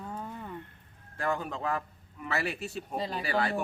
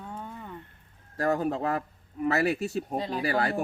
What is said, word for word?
แต่ว่าคนบอกว่าหมายเลขที่สิบหกนี่ได้หลาย